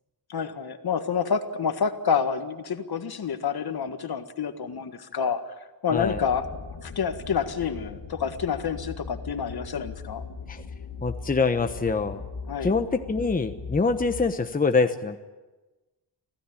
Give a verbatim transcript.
はいはい。まあ、そのサッまあ、サッカーは、い自分ご自身でされるのはもちろん好きだと思うんですが、まあ、何はい。か好きな好きなチームとか好きな選手とかっていうのはいらっしゃるんですか？もちろんいますよ。はい。基本的に日本人選手すごい大好きな